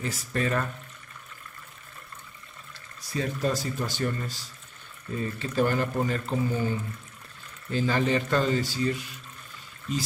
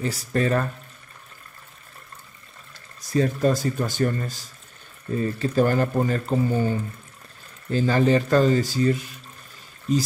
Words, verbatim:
espera ciertas situaciones eh, que te van a poner como en alerta de decir, y